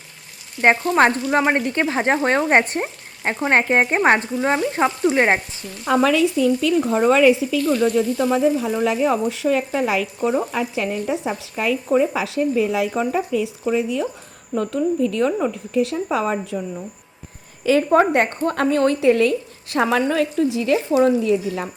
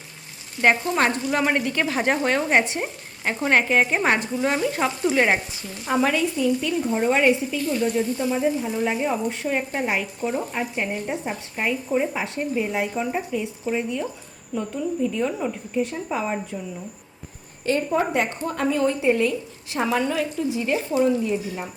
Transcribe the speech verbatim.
দেখো মাছগুলো আমার এদিকে ভাজা হয়েও গেছে। এখন একে একে মাছগুলো আমি সব তুলে রাখছি। আমার এই সিম্পল ঘরোয়া রেসিপিগুলো যদি তোমাদের ভালো লাগে অবশ্যই একটা লাইক করো আর চ্যানেলটা সাবস্ক্রাইব করে পাশের বেল আইকনটা প্রেস করে দিও নতুন ভিডিওর নোটিফিকেশান পাওয়ার জন্য। এরপর দেখো আমি ওই তেলেই সামান্য একটু জিরে ফোড়ন দিয়ে দিলাম